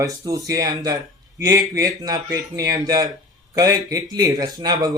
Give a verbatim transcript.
વસ્તુ છે અંદર એક વેતના પેટની અંદર કઈ કેટલી રચના ભગવાન